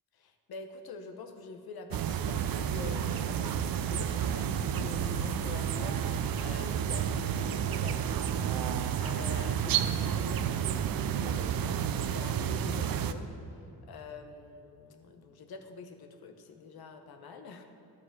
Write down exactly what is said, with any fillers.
Bah, écoute, heu, je pense que j'ai fait la partie la plus, heu, difficile, heu, donc heu, en fait, heu, il y a eu du coup la préparation, heu, des ingrédients et des boissons. Hem, donc j'ai déjà trouvé ces deux trucs, c'est déjà pas mal.